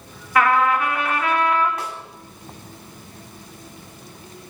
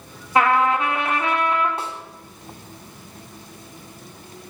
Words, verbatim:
(no speech)